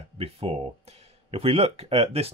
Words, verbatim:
before. If we look at this